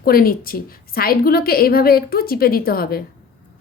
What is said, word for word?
করে নিচ্ছি। সাইডগুলোকে এইভাবে একটু চিপে দিতে হবে।